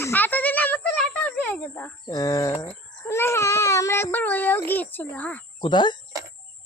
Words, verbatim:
এতদিন আমার তো লেটাও দিয়ে যেত। না হ্যাঁ আমরা একবার ওইও গিয়েছিল। হ্যাঁ কোথায়?